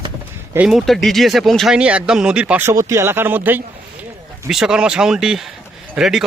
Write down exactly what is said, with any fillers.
এই মুহূর্তে ডিজি এসে পৌঁছায়নি, একদম নদীর পার্শ্ববর্তী এলাকার মধ্যেই বিশ্বকর্মা সাউন্ডটি রেডি